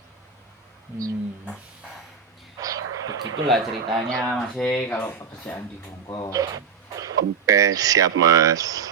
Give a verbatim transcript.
Hmm, begitulah ceritanya Mas E kalau pekerjaan di Hongkong. Oke, siap Mas.